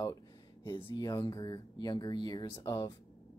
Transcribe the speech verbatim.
about his younger younger years of